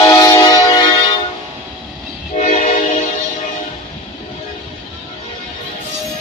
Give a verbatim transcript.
(no speech)